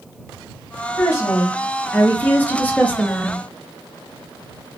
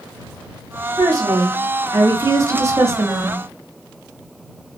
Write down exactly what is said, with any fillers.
Personally, I refuse to discuss the matter.